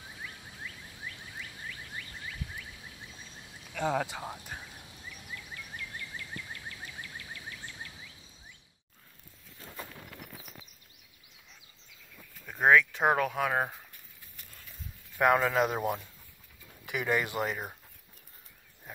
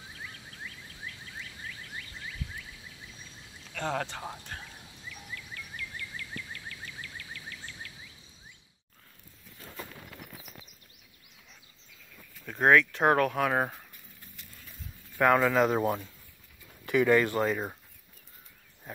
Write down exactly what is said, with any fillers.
Ah, it's hot. The great turtle hunter found another one two days later.